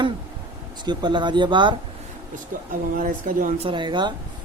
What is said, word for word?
इसके ऊपर लगा दिया बार। इसको अब हमारा इसका जो आंसर आएगा